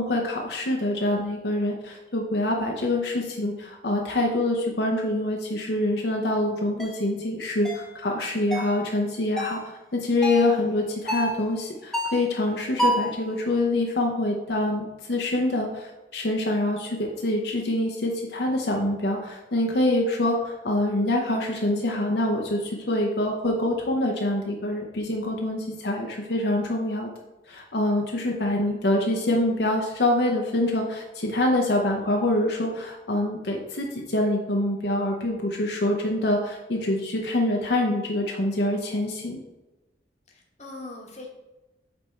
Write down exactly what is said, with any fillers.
会考试的这样的一个人，就不要把这个事情，呃，太多的去关注。因为其实人生的道路中不仅仅是考试也好，成绩也好，那其实也有很多其他的东西，可以尝试着把这个注意力放回到自身的身上，然后去给自己制定一些其他的小目标。那你可以说，呃，人家考试成绩好，那我就去做一个会沟通的这样的一个人，毕竟沟通技巧也是非常重要的。呃，就是把你的这些目标稍微的分成其他的小板块，或者说，嗯，给自己建立一个目标，而并不是说真的一直去看着他人的这个成绩而前行。嗯，非